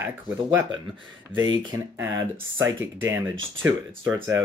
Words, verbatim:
with a weapon, they can add psychic damage to it. It starts out